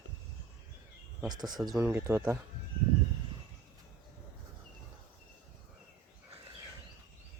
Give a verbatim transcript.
मस्त सजवून घेतो आता.